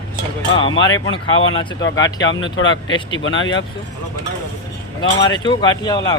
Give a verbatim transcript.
હા અમારે પણ ખાવાના છે, તો આ ગાંઠિયા અમને થોડાક ટેસ્ટી બનાવી આપશો? તો અમારે શું ગાંઠિયા ઓલા